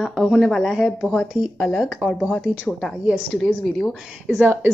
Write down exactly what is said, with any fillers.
होने वाला है बहुत ही अलग और बहुत ही छोटा। Yes, today's video is a